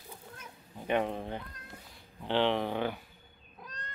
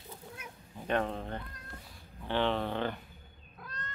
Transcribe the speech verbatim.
Grr. Grr.